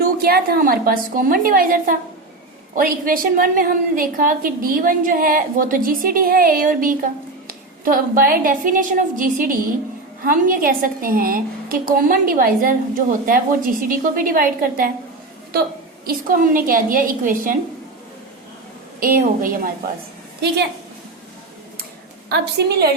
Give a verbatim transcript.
To क्या था, हमारे पास कॉमन डिवाइजर था। और इक्वेशन वन में हमने देखा कि डी वन जो है वो तो जीसीडी है ए और बी का। तो बाय डेफिनेशन ऑफ जीसीडी हम ये कह सकते हैं कि कॉमन डिवाइजर जो होता है वो जीसीडी को भी डिवाइड करता है। तो इसको हमने कह दिया इक्वेशन ए हो गई हमारे पास, ठीक है। अब सिमिलर